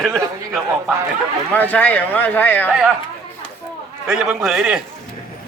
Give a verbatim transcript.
เราออกปากเลยผมว่าใช่ผมว่าใช่เหรอใช่เหรอเฮ้ยอย่าเพิ่งเผยดิ